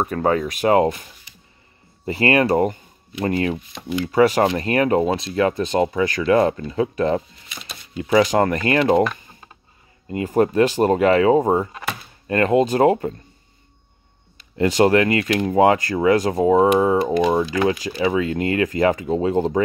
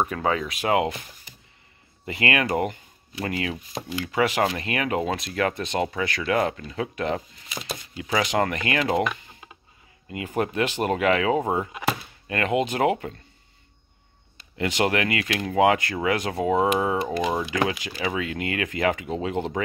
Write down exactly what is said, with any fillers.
working by yourself. The handle, when you, you press on the handle, once you got this all pressured up and hooked up, you press on the handle and you flip this little guy over and it holds it open. And so then you can watch your reservoir or do whatever you need if you have to go wiggle the brake.